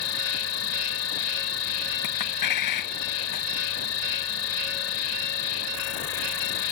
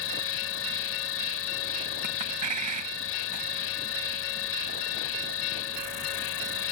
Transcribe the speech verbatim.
(no speech)